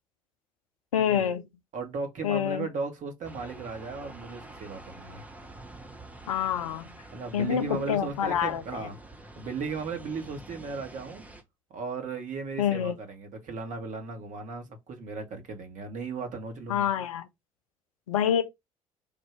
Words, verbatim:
ठीक है। हम्म। और डॉग के मामले में हम्म। डॉग सोचता है मालिक राजा है और मुझे उसकी सेवा करनी है हाँ, है ना। बिल्ली इसलिए के मामले में कुत्ते सोचता है कि वफादार होते हैं। हाँ, बिल्ली के मामले में बिल्ली सोचती है मैं राजा हूँ और ये मेरी सेवा हम्म। करेंगे, तो खिलाना पिलाना घुमाना सब कुछ मेरा करके देंगे, और नहीं हुआ तो नोच लूंगी। हाँ यार, वही